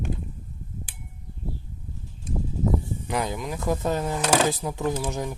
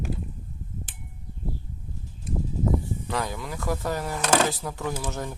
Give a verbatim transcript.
А, йому не вистачає, мабуть, якоїсь напруги, може і не